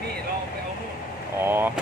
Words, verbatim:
นี่เราไปเอานู่นอ๋อ